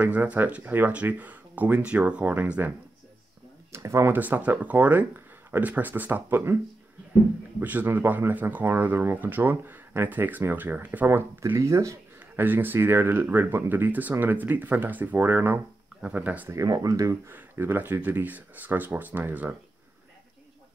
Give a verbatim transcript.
That's how, how you actually go into your recordings then. If I want to stop that recording, I just press the stop button, which is on the bottom left hand corner of the remote control, and it takes me out here. If I want to delete it, as you can see there, the little red button delete it. So I'm going to delete the Fantastic Four there now. And Fantastic. And what we'll do is we'll actually delete Sky Sports Tonight as well.